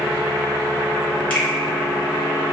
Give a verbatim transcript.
(no speech)